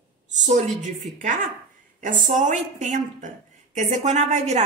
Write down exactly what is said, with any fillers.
solidificar, é só oitenta. Quer dizer, quando ela vai virar